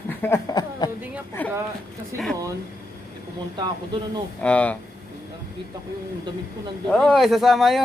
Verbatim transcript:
Hindi nga pagka, kasi noon, pumunta ako doon ano. Ah. Nakita ko yung damit ko nandun. Oh, isasama yun.